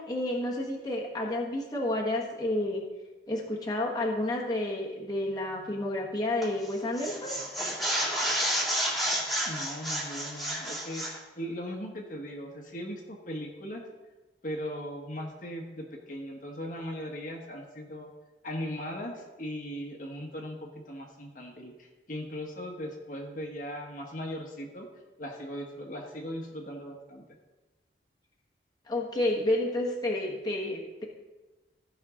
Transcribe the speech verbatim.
Eh, no sé si te hayas visto o hayas eh, escuchado algunas de, de la filmografía de Wes Anderson. No, no, no. Es que y lo mismo que te digo, o sea, sí he visto películas, pero más de, de pequeño. Entonces la mayoría han sido animadas y en un tono un poquito más infantil. Que incluso después de ya más mayorcito, las sigo, disfr- las sigo disfrutando bastante. Ok, ven, entonces te, te, te